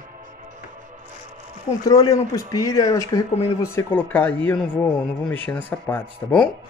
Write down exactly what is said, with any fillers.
O controle eu não pus pilha, eu acho que eu recomendo você colocar aí, eu não vou, não vou mexer nessa parte, tá bom?